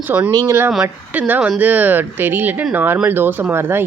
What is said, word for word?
சொன்னீங்கன்னா மட்டும்தான் வந்து தெரியலட்டு நார்மல் தோசை மாதிரி தான்